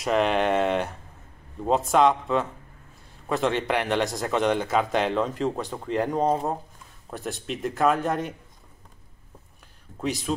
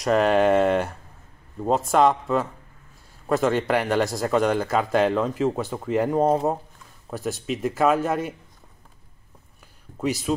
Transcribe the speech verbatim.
c'è il WhatsApp, questo riprende le stesse cose del cartello, in più questo qui è nuovo, questo è Speed Cagliari, qui su